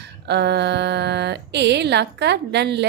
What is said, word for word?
uh, A, lakar dan